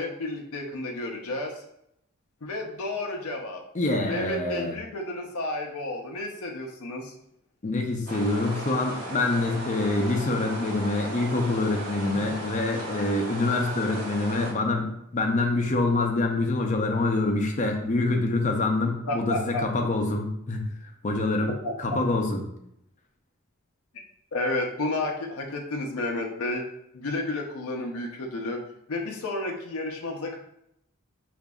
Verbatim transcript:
Hep birlikte yakında göreceğiz. Ve doğru cevap. Yeah. Mehmet Bey büyük ödülün sahibi oldu. Ne hissediyorsunuz? Ne hissediyorum? Şu an ben de e, lise öğretmenime, ilkokul öğretmenime ve e, üniversite öğretmenime bana benden bir şey olmaz diyen bütün hocalarıma diyorum işte büyük ödülü kazandım. Bu da size kapak olsun. Hocalarım kapak olsun. Evet, bunu hak, hak ettiniz Mehmet Bey. Güle güle kullanın büyük ödülü. Ve bir sonraki yarışmamıza